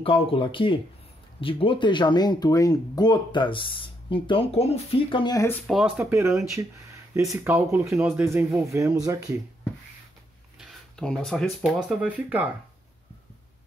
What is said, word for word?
cálculo aqui de gotejamento em gotas. Então, como fica a minha resposta perante esse cálculo que nós desenvolvemos aqui? Então, nossa resposta vai ficar